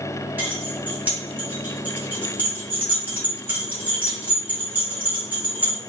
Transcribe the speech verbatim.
(no speech)